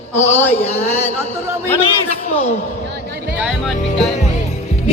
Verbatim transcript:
Oo, yan. O, turo mo yung mga anak mo. Bigay mo, bigay mo.